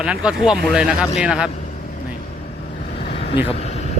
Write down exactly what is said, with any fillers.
ตอนนั้นก็ท่วมหมดเลยนะครับนี่นะครับนี่นี่ครับ